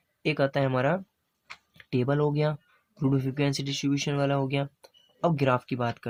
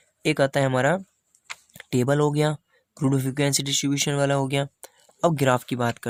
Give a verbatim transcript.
एक आता है हमारा टेबल हो गया, क्रूड फ्रीक्वेंसी डिस्ट्रीब्यूशन वाला हो गया। अब ग्राफ की बात कर